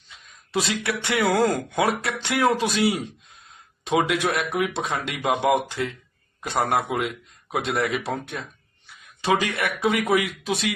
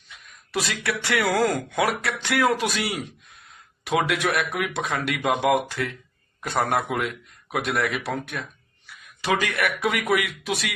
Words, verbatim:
ਤੁਸੀਂ ਕਿੱਥੇ ਹੋ ਹੁਣ? ਕਿੱਥੇ ਹੋ ਤੁਸੀਂ? ਤੁਹਾਡੇ ਚੋਂ ਇੱਕ ਵੀ ਪਖੰਡੀ ਬਾਬਾ ਉੱਥੇ ਕਿਸਾਨਾਂ ਕੋਲੇ ਕੁਝ ਲੈ ਕੇ ਪਹੁੰਚਿਆ? ਤੁਹਾਡੀ ਇੱਕ ਵੀ ਕੋਈ ਤੁਸੀਂ